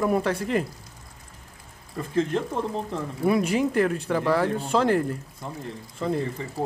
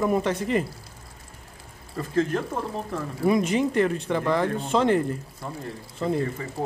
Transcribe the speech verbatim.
Pra montar isso aqui? Eu fiquei o dia todo montando. Viu? Um dia inteiro de trabalho inteiro só nele? Só nele. Só nele. Foi, pô,